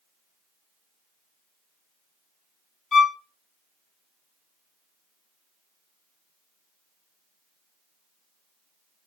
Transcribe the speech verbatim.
(no speech)